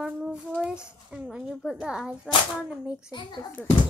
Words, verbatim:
normal voice, and when you put the eyes back on, it makes a different voice.